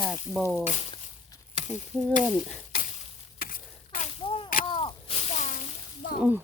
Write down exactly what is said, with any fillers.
จากโบเพื่อนผักบุ้งออกจากบ่อ